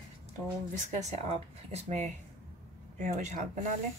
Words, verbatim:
तो विस्कर से आप इसमें जो है वो झाग बना लें।